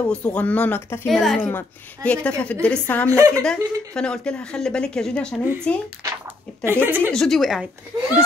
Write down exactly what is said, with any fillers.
وصغننه اكتفي ملمومه. هي اكتفها في الدرس عامله كده، فانا قلت لها خلي بالك يا جودي عشان انتي ابتديتي. جودي وقعت